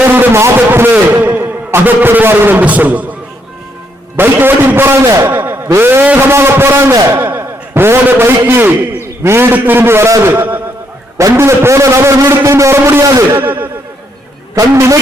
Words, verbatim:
ஆபத்திலே அகப்படுவார்கள் என்று சொல்லும். பைக் ஓட்டிட்டு போறாங்க, வேகமாக போறாங்க. போன பைக்கு வீடு திரும்பி வராது. வண்டியில போன நபர் வீடு திரும்பி வர முடியாது. கண்